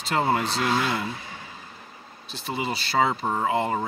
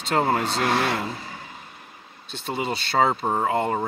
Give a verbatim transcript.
Tell when I zoom in, just a little sharper all around.